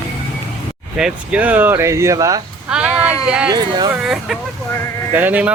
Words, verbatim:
Let's go! Ready na ba? Ah, yes! Yun, no? Over! Dala na yung